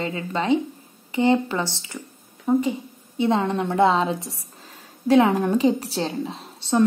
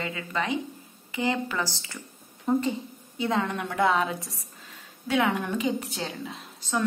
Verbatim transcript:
divided by k plus two. Okay. ഇതാണ് നമ്മുടെ R H S. ഇതിലാണ് നമുക്ക് എത്തിച്ചേരേണ്ടത്. സോ